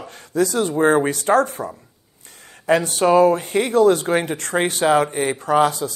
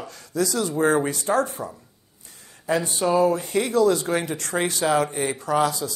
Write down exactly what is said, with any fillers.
This is where we start from. And so Hegel is going to trace out a process